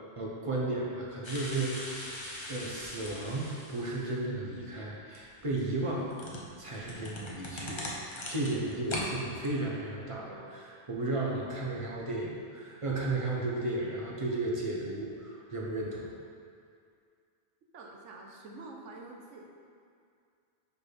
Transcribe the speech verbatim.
呃观点吧，可能就是，呃，死亡不是真正的离开，被遗忘才是真正的离去。这一点对我触动非常非常大的。我不知道你看没看过电影，呃，看没看过这部电影，然后对这个解读认不认同？等一下，《寻梦环游记》